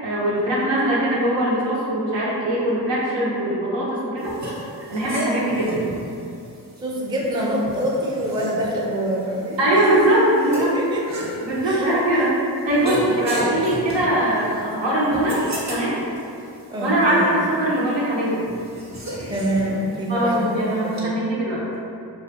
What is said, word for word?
آآ والفراخ نازلة كده جوّه الصوص ومش عارف إيه والكاتشب والبطاطس وكده، باحب الحاجات دي جدًا. صوص جبنة مطاطي ولا داخل جوّه؟ أيوه بالضبط، بالضبط، بالضبط أنا كده. طيب بُصّي ابعتي لي كده أسعار التونة تمام، وأنا آه. هابعت لِك الصور اللي باقول لِك عليها دي. تمام، أوكي. خلاص يالّا هاستناكِ دلوقتي.